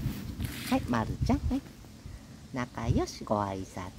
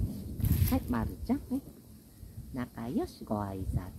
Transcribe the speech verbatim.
はい、まるちゃんね。仲良しご挨拶。